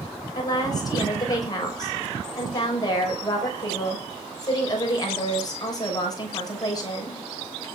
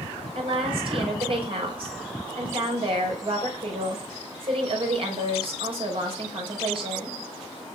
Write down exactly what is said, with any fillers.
At last he entered the big house, and found there Robert Kriegel, sitting over the embers, also lost in contemplation.